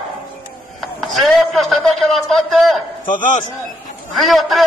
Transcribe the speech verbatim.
Σε όποιος δεν έκανε να πάτε. Θα δώσω. Δύο, τρία.